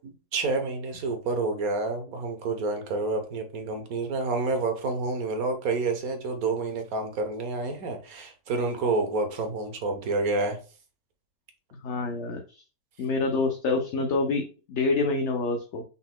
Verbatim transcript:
छह महीने से ऊपर हो गया है हमको जॉइन करे हुए अपनी-अपनी कंपनीज़ में। हमें वर्क फ्रॉम होम नहीं मिला और कई ऐसे हैं जो दो महीने काम करने आए हैं, फिर उनको वर्क फ्रॉम होम सौंप दिया गया है। हाँ यार, मेरा दोस्त है उसने तो अभी डेढ़ ही महीना हुआ उसको।